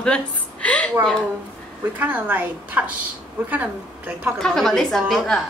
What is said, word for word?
this. Well, yeah. we kind of like touch, we kind of like talk, talk about, about this a bit. Uh.